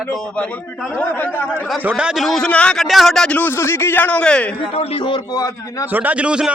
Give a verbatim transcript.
ਤੁਹਾਡਾ ਜਲੂਸ ਨਾ ਕੱਢਿਆ, ਤੁਹਾਡਾ ਜਲੂਸ ਤੁਸੀਂ ਕੀ ਜਾਣੋਗੇ? ਤੁਹਾਡਾ ਜਲੂਸ ਨਾ